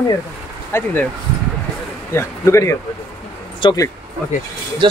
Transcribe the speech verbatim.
I think there. Yeah, look at here. Chocolate. Okay. Just